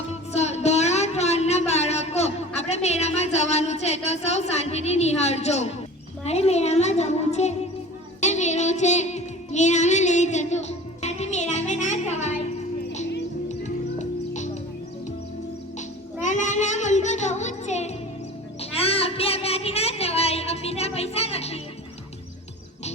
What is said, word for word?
ધોરણ ત્રણ ના બાળકો આપણે મેળામાં જવાનું છે તો સૌ શાંતિથી નિહાળજો. મારે મેળામાં જવું છે. એ મેળો છે, મેળામાં લઈ જજો. આથી મેળામાં ના જવાય. ના ના ના મને તો જવું જ છે. ના અભી આપણાથી ના જવાય, અભીના પૈસા નથી.